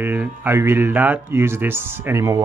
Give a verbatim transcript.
I will not use this anymore.